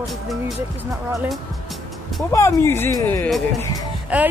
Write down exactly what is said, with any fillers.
The music, isn't that right, Liam? What about music?